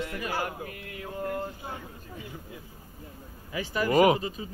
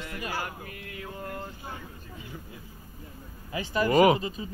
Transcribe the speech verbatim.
Hij staat oh. do